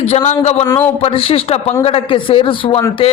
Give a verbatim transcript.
ಜನಾಂಗವನ್ನು ಪರಿಶಿಷ್ಟ ಪಂಗಡಕ್ಕೆ ಸೇರಿಸುವಂತೆ